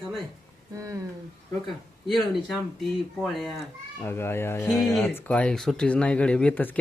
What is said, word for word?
Tamam. हम्म. का येळवणीची आमटी पोळ्या अगं या आज काय सुट्टीच नाही गडे बेतच